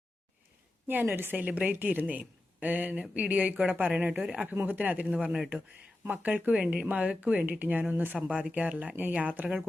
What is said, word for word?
ഞാനൊരു സെലിബ്രിറ്റി ഇരുന്നേ വീഡിയോയിൽ കൂടെ പറയണ കേട്ടോ, ഒരു അഭിമുഖത്തിനകത്തിരുന്ന് പറഞ്ഞു കേട്ടോ, മക്കൾക്ക് വേണ്ടി മകൾക്ക് വേണ്ടിയിട്ട് ഞാനൊന്നും സമ്പാദിക്കാറില്ല, ഞാൻ യാത്രകൾ